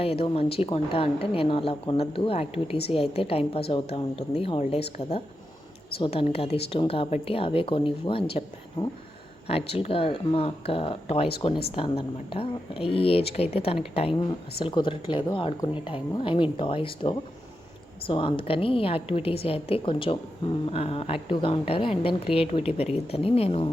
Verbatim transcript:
ఏదో మంచి కొంట అంటే నేను అలా కొనద్దు, యాక్టివిటీస్ అయితే టైంపాస్ అవుతూ ఉంటుంది, హాలిడేస్ కదా, సో తనకి అది ఇష్టం కాబట్టి అవే కొనివ్వు అని చెప్పాను. యాక్చువల్గా మా అక్క టాయ్స్ కొనిస్తాందనమాట. ఈ ఏజ్కి అయితే తనకి టైం అస్సలు కుదరట్లేదు ఆడుకునే టైము, ఐ మీన్ టాయ్స్తో. సో అందుకని యాక్టివిటీస్ అయితే కొంచెం యాక్టివ్గా ఉంటారు అండ్ దెన్ క్రియేటివిటీ పెరిగిద్దని నేను